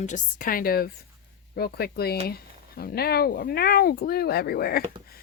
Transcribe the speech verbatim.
Just kind of real quickly. Oh no, oh no, glue everywhere.